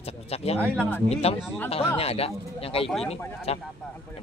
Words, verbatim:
Cak-cak yang hitam tangannya ada yang kayak gini, cak.